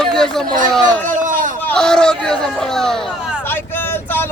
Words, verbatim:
आरोग्य सांभाळा, आरोग्य सांभाळा.